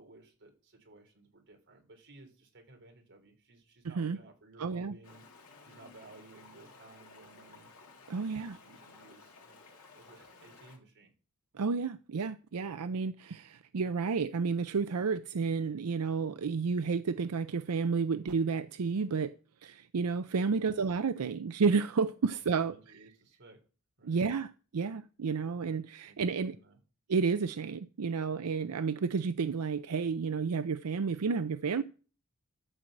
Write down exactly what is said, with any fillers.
wish that situations were different, but she is just taking advantage of you. She's she's not Mhm. looking out for your Oh, yeah. well-being. She's not valuing your time or money. Oh, Um, yeah. she she is, you know, is a ATM machine. Oh, yeah. Yeah, yeah, I mean, you're right. I mean, the truth hurts and, you know, you hate to think like your family would do that to you, but, you know, family does a lot of things, you know? More So than you really suspect, right? yeah, yeah, you know, and It's a and and shame, though. it is a shame, you know, and I mean, because you think like, "Hey, you know, you have your family." If you don't have your fam